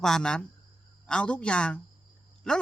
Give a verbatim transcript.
บาลนั้นเอาทุกอย่าง